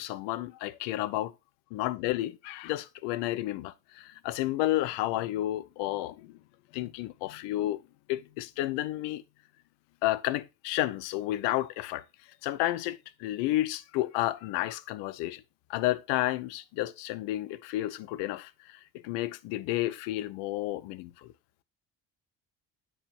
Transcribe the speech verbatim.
someone I care about, not daily, just when I remember. A symbol, how are you, or thinking of you, it strengthens me uh, connections without effort. Sometimes it leads to a nice conversation. Other times, just sending it feels good enough. It makes the day feel more meaningful.